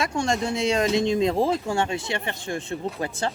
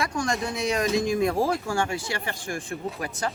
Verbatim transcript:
C'est là qu'on a donné les numéros et qu'on a réussi à faire ce, ce groupe WhatsApp.